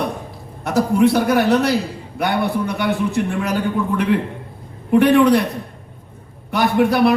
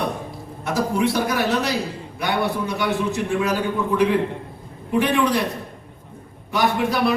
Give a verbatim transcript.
आता पूर्वीसारखं राहिलं नाही. गाय वासरू नका वासरू चिन्ह मिळालं की कोण कुठे बी कुठे निवडून द्यायचं. काश्मीरचा